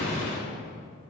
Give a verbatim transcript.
(no speech)